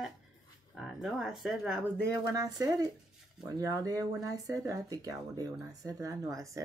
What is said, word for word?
I know I said it. I was there when I said it. When y'all there when I said it? I think y'all were there when I said it. I know I said it.